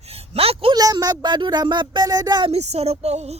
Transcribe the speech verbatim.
Makule magbadura mapeleda mi soropo.